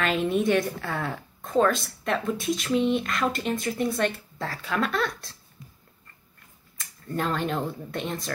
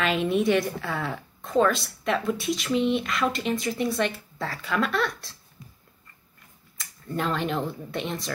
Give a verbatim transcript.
I needed a course that would teach me how to answer things like bad comma at. Now I know the answer.